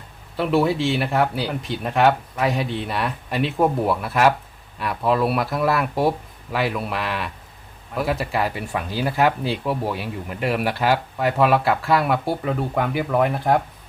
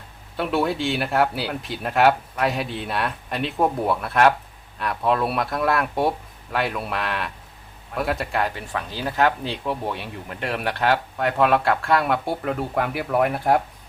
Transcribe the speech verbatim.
ต้องดูให้ดีนะครับนี่มันผิดนะครับไล่ให้ดีนะอันนี้ขั้วบวกนะครับอ่าพอลงมาข้างล่างปุ๊บไล่ลงมามันก็จะกลายเป็นฝั่งนี้นะครับนี่ขั้วบวกยังอยู่เหมือนเดิมนะครับไปพอเรากลับข้างมาปุ๊บเราดูความเรียบร้อยนะครับ